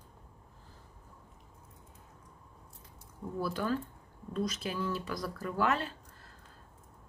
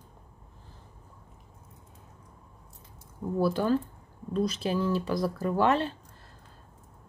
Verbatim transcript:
Вот он. Дужки они не позакрывали.